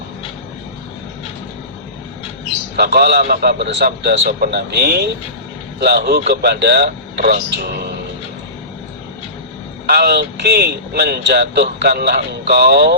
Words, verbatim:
Faqala, maka bersabda sapa Nabi lahu kepada rajul, alki, menjatuhkanlah engkau